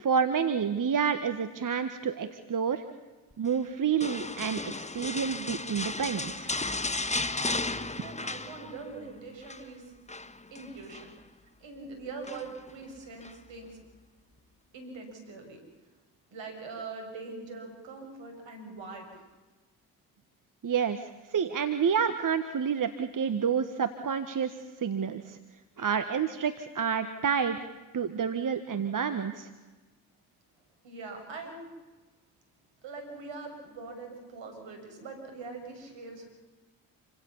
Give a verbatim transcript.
For many, V R is a chance to explore, move freely, and experience the independence. Then I wonder meditation is intuition. In real world, we sense things intellectually, like uh, danger, comfort, and vibe. Yes, see, and V R can't fully replicate those subconscious signals. Our instincts are tied to the real environments. Yeah, and like we are broadens possibilities, but reality shapes